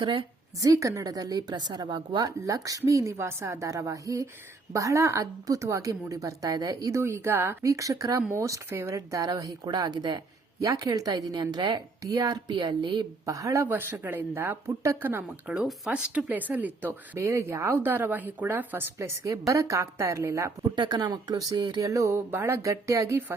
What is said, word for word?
ಭಕ್ತರೇ, ಜೀ ಕನ್ನಡದಲ್ಲಿ ಪ್ರಸಾರವಾಗುವ ಲಕ್ಷ್ಮೀ ನಿವಾಸ ಧಾರಾವಾಹಿ ಬಹಳ ಅದ್ಭುತವಾಗಿ ಮೂಡಿ ಬರ್ತಾ ಇದೆ. ಇದು ಈಗ ವೀಕ್ಷಕರ ಮೋಸ್ಟ್ ಫೇವರೆಟ್ ಧಾರಾವಾಹಿ ಕೂಡ ಆಗಿದೆ. ಯಾಕೆ ಹೇಳ್ತಾ ಇದ್ದೀನಿ ಅಂದ್ರೆ ಟಿ ಆರ್ ಪಿ ಅಲ್ಲಿ ಬಹಳ ವರ್ಷಗಳಿಂದ ಪುಟ್ಟಕ್ಕನ ಮಕ್ಕಳು ಫಸ್ಟ್ ಪ್ಲೇಸ್ ಅಲ್ಲಿ ಇತ್ತು. ಬೇರೆ ಯಾವ ಧಾರಾವಾಹಿ ಕೂಡ ಫಸ್ಟ್ ಪ್ಲೇಸ್ಗೆ ಬರಕ್ ಆಗ್ತಾ ಇರ್ಲಿಲ್ಲ. ಪುಟ್ಟಕ್ಕನ ಮಕ್ಕಳು ಸೀರಿಯಲ್ ಬಹಳ ಗಟ್ಟಿಯಾಗಿ